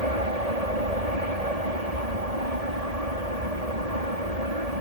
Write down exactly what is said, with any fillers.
(no speech)